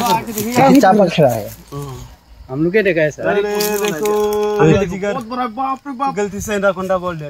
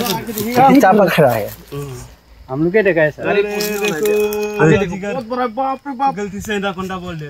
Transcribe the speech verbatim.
चापा खड़ा है। हम लोग क्या देखा है सर? बहुत बड़ा बाप रे बाप, गलती से अंडा फंडा बोल दे।